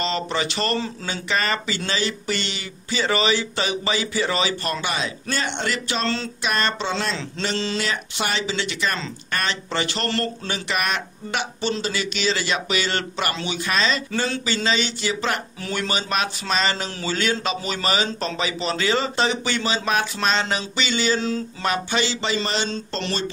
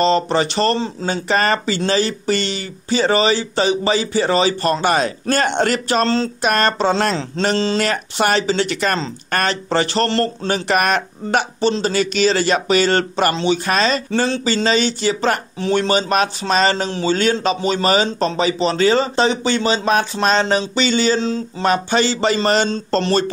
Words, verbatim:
ประชมหนึ่งกาปีในปีเพียรอยเตอใบเพียรอยพองได้เนี่ยเรียบจำกาประนังหนึ่งเนี่ยทรายเป็นกิจกรรมอาจประชมมุกหนึ่งกาดักปุนตเนกีระยะเปลปรำมวยขายหนึ่งปีในเจียประมวยเมินบาทสมาหนึ่งมวยเลียนตอบมวยเมินปอมใบปอนเรียลเตอปีเมินบาทสมาหนึ่งปีเลียนมาไพ่ใบเมินปอมมวย